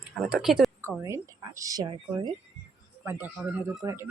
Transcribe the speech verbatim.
আমি তো খেতে কমেন্ট আর শেয়ার করে আবার দেখা হবে নতুন করে।